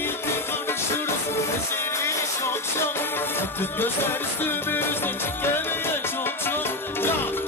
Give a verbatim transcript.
Bütün gözler üstümüzde çekemeye çok çok.